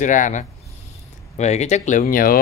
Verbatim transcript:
ra nữa. Về cái chất liệu nhựa